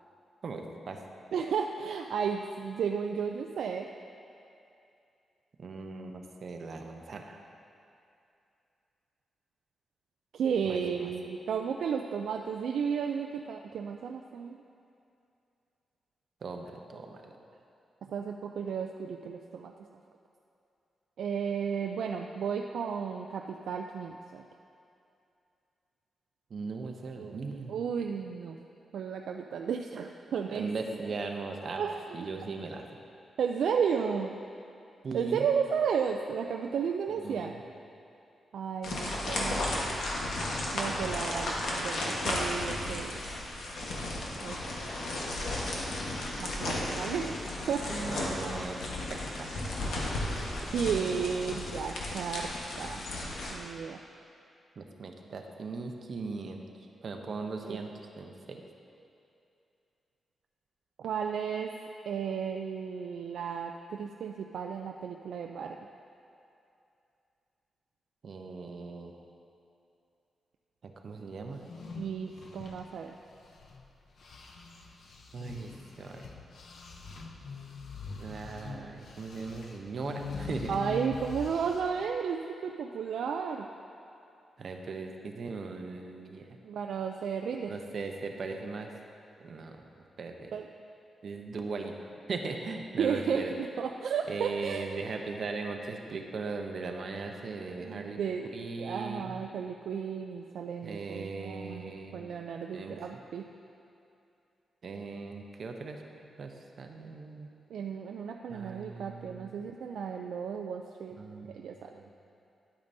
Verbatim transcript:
Come on, faz. Ay, sí, según yo, yo sé. Mm, no sé, la manzana. No es fácil. ¿Qué? ¿Cómo que los tomates? Sí, yo iba a decir que, ta- que manzanas también. Tómalo, tómalo. Hasta hace poco yo descubrí que los tomates son frutas. Eh, bueno, voy con Capital quinientos aquí. No es Berlín. Uy, no. ¿Cuál es la capital de En vez Indonesia? ya no sabes, y yo sí me la sé. ¿En serio? ¿En serio Sí. no sabes? ¿La capital de Indonesia? No. Ay, no, perdón. No, yo la verdad, perdón. Qué horrible que es más fácil, ¿vale? No, es Yakarta. ¿Qué? Yakarta. Ni idea. Me, me quitaste mil quinientos. Pero pon doscientos en seis. ¿Cuál es el- la actriz principal en la película de Barbie? Eh, ¿cómo se llama? ¿Y cómo no vas a ver? Ay, ay. La, ¿cómo se llama esa señora? Ay, ¿cómo no vas a ver? Es súper popular. Ay, pero es que se me olvida. Bueno, se rinde. No sé, se parece más. No, espérate. Es Dua Lipa. No, no, espérate. No. Eh, deja de pensar en otras películas donde la maya hace de Harley De, ajá, Quinn. Harley Quinn y sale en el Joker con Eh, Leonardo en fin. DiCaprio. Eh, ¿qué otras películas salen? En, en una con Leonardo DiCaprio, no sé si es en la de Lobo de Wall Street, Ah, que ella sale.